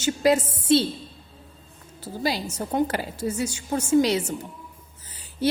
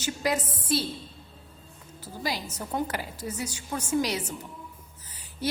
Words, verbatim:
per si. Tudo bem, isso é o concreto. Existe por si mesmo.